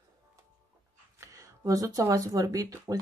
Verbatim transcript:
Văzut sau ați vorbit